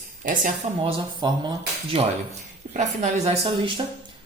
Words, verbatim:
Essa é a famosa fórmula de Euler. E para finalizar essa lista,